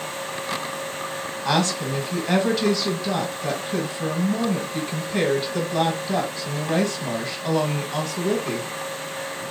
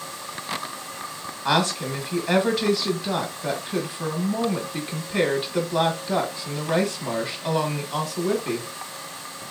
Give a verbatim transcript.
Ask him if he ever tasted duck that could for a moment be compared to the black ducks in the rice marsh along the Ossawippi.